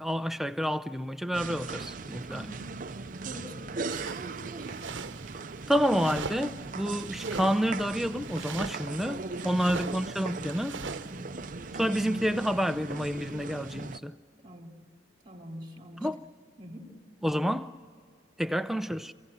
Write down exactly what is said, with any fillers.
Aşağı yukarı altı gün boyunca beraber olacağız. Tamam o halde. Bu Kaanları da arayalım o zaman şimdi. Onlarla da konuşalım planı. Sonra bizimkilere de haber verelim ayın birinde geleceğimizi. Tamam. Tamamdır. Tamam. O zaman tekrar konuşuruz.